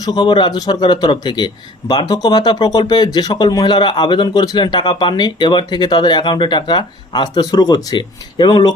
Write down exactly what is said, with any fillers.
সুখবর রাজ্য সরকারের তরফ থেকে বার্ধক্য ভাতা প্রকল্পে যে সকল মহিলারা আবেদন করেছিলেন টাকা পাননি, এবার থেকে তাদের অ্যাকাউন্টে টাকা আসতে শুরু করছে এবং